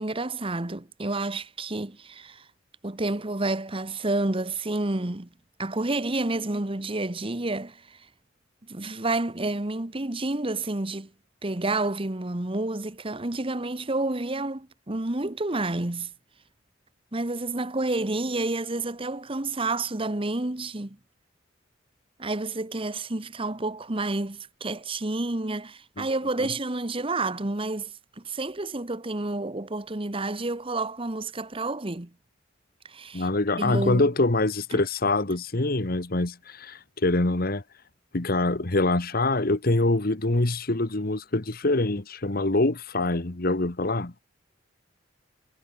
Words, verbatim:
engraçado. Eu acho que o tempo vai passando assim, a correria mesmo do dia a dia vai, é, me impedindo assim de pegar, ouvir uma música. Antigamente eu ouvia um- muito mais, mas às vezes na correria e às vezes até o cansaço da mente. Aí você quer assim ficar um pouco mais quietinha. Aí eu vou Uhum. deixando de lado, mas sempre assim que eu tenho oportunidade, eu coloco uma música para ouvir. Ah, legal. Ah, quando Eu, eu tô mais estressado, assim, mas mais querendo, né, ficar, relaxar, eu tenho ouvido um estilo de música diferente, chama lo-fi. Já ouviu falar?